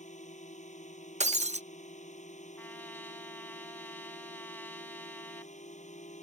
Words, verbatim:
(no speech)